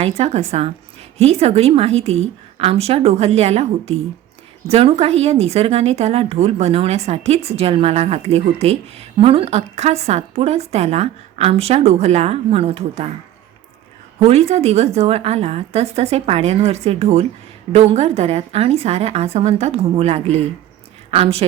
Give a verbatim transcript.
जायचा कसा, ही सगळी माहिती आमच्या डोहल्याला होती. जणू काही या निसर्गाने त्याला ढोल बनवण्यासाठीच जन्माला घातले होते, म्हणून अख्खा सातपुडाच त्याला आमच्या डोहला म्हणत होता. होळीचा दिवस जवळ आला तसतसे पाड्यांवरचे ढोल डोंगर दऱ्यात आणि साऱ्या आसमंतात घुमू लागले. आमच्या